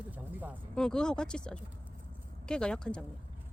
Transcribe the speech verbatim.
장미가. 응, 그거 하고 같이 싸줘. 걔가 약한 장미야.